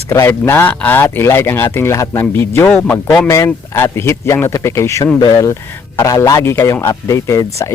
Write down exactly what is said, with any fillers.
subscribe na at i-like ang ating lahat ng video, mag-comment at hit yung notification bell para lagi kayong updated sa